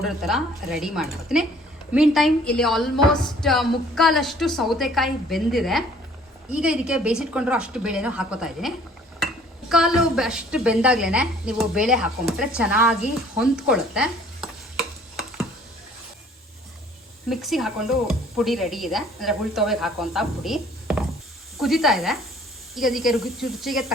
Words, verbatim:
ಥರ ರೆಡಿ ಮಾಡ್ಕೊತೀನಿ. Mean time ಇಲ್ಲಿ ಆಲ್ಮೋಸ್ಟ್ ಮುಕ್ಕಾಲಷ್ಟು ಸೌತೆಕಾಯಿ ಬೆಂದಿದೆ. ಈಗ ಇದಕ್ಕೆ ಬೇಯಿಸಿಟ್ಕೊಂಡ್ರು ಅಷ್ಟು ಬೇಳೆನೂ ಹಾಕೋತಾ ಇದ್ದೀನಿ. ಮುಕ್ಕಾಲು ಅಷ್ಟು ಬೆಂದಾಗ್ಲೇ ನೀವು ಬೇಳೆ ಹಾಕೊಂಡ್ಬಿಟ್ರೆ ಚೆನ್ನಾಗಿ ಹೊಂದ್ಕೊಳ್ಳುತ್ತೆ. ಮಿಕ್ಸಿಗೆ ಹಾಕೊಂಡು ಪುಡಿ ರೆಡಿ ಇದೆ, ಅಂದರೆ ಹುಳ್ತೊವೆಗೆ ಹಾಕೋಂಥ ಪುಡಿ ಕುದೀತಾ ಇದೆ. ಈಗ ಅದಕ್ಕೆ ರುಚಿ ರುಚಿಗೆ